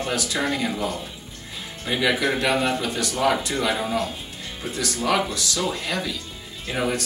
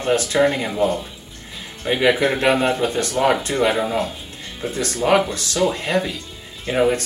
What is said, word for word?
less turning involved. Maybe I could have done that with this log too, I don't know. But this log was so heavy, you know, it's